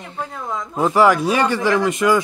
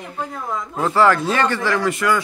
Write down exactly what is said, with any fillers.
Не поняла. Ну, вот так, некоторым еще